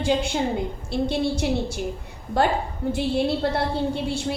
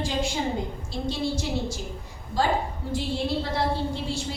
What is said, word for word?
junction में, इनके नीचे नीचे, बट मुझे ये नहीं पता कि इनके बीच में